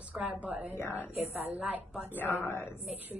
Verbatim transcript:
subscribe button, yes. hit that like button, yes. make sure